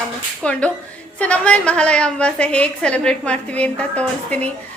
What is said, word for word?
ಮುಗಿಸ್ಕೊಂಡು ಸೊ ನಮ್ಮನೇಲಿ ಮಹಾಲಯ ಅಮಾವಾಸ್ಯೆ ಹೇಗೆ ಸೆಲೆಬ್ರೇಟ್ ಮಾಡ್ತೀವಿ ಅಂತ ತೋರಿಸ್ತೀನಿ.